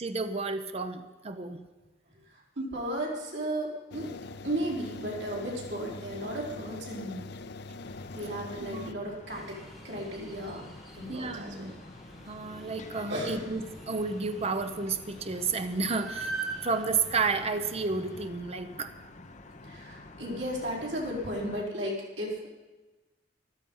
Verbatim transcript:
see the world from above. Birds, uh, m- maybe, but uh, which bird? There are a lot of birds and we have like a lot of cate- criteria in birds Yeah, as well. uh, like uh, eagles will give powerful speeches, and from the sky, I see everything. Like, Yes, that is a good point. But like, if